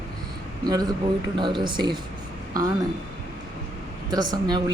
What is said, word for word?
നിങ്ങളടുത്ത് പോയിട്ടുണ്ട്, അവർ സേഫ് ആണ്. ഇത്ര സമയം